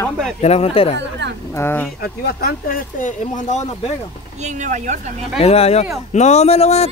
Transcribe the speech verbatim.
¿De la frontera? Ah. Sí, aquí bastante este, hemos andado en Las Vegas. Y en Nueva York también. ¿En Nueva York? No me lo van a